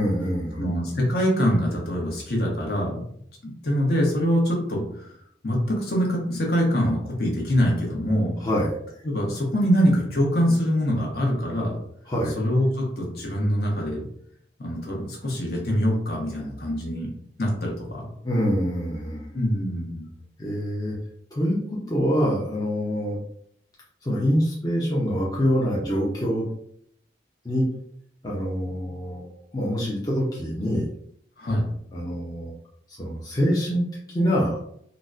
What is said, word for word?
うんうん。その世界観が例えば好きだから、ってので、それをちょっと全くそのか世界観はコピーできないけども、はい。例えばそこに何か共感するものがあるから、はい。それをちょっと自分の中で、あの、と少し入れてみよっかみたいな感じになったりとか。うんうんうん。うんうんうん。ええ、ということは、あの、そのインスピレーションが湧くような状況に、あの、ま、もしいた時に、はい。あの、その精神的な